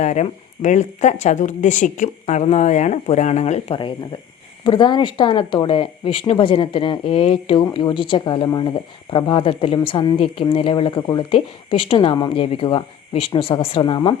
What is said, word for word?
അവതാരം വെളുത്ത ചതുർദശിക്കും നടന്നതായാണ് പുരാണങ്ങളിൽ പറയുന്നത്. വ്രതാനുഷ്ഠാനത്തോടെ വിഷ്ണു ഭജനത്തിന് ഏറ്റവും യോജിച്ച കാലമാണിത്. പ്രഭാതത്തിലും സന്ധ്യയ്ക്കും നിലവിളക്ക് കൊളുത്തി വിഷ്ണുനാമം ജപിക്കുക. വിഷ്ണു സഹസ്രനാമം